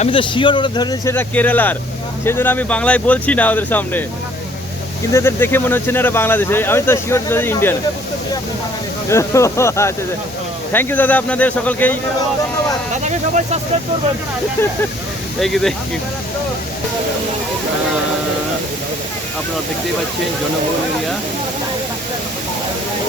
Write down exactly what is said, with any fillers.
আমি তো শিওর ওরা ধরে সেটা কেরালার, সেই জন্য আমি বাংলায় বলছি না ওদের সামনে, কিন্তু এদের দেখে মনে হচ্ছে না এরা বাংলাদেশে। আমি তো শিওর ইন্ডিয়ান। আচ্ছা আচ্ছা, থ্যাংক ইউ দাদা, আপনাদের সকলকেই থ্যাংক ইউ থ্যাংক ইউ। আপনারা দেখতেই পাচ্ছেন জনবহুল এরিয়া।